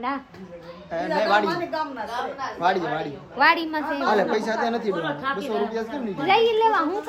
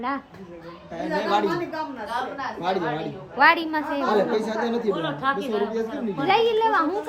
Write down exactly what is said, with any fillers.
ના નહીં વાડી વાડી વાડીમાં છે હાલે પૈસા દે નથી બસો રૂપિયા કેમ નહીં જઈ લેવા હું